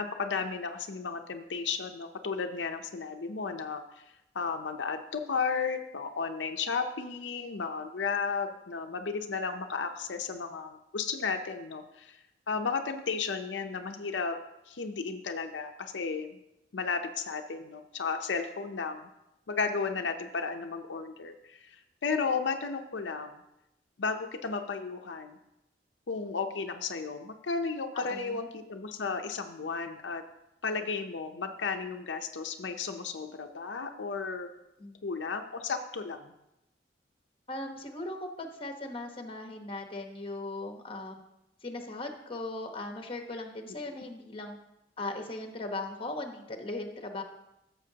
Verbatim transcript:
Napakadami na kasi ng mga temptation 'no, katulad nga ng sinabi mo na, ah, mag-a-add to cart, mga online shopping, mga Grab, na mabilis na lang maka-access sa mga gusto natin 'no. Ah, mga temptation 'yan na mahirap hindiin talaga kasi malapit sa'tin 'no, tsaka cellphone lang, magagawan na natin paraan na mag-order. Pero matanong ko lang, bago kita mapayuhan, kung okey lang sa'yo, magkano yung Oo. karaniwang kita mo sa isang buwan at palagay mo magkano yung gastos, may sumosobra ba or kulang o sakto lang? Um, siguro kung pagsasama-samahin natin yung, ah, sinasahod ko, ah, ma-share ko lang din sa'yo na Mm. hindi lang, ah, isa yung trabaho ko kundi tatlo yung trabaho